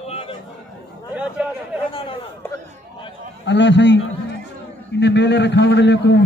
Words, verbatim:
अल्लाह साईं इन मेले रखावड़ को